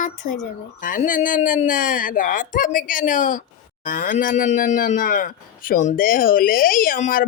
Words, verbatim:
রাত হয়ে যাবে। না না না না, রাত হবে কেন? না না না না না না, সন্ধে হলেই আমার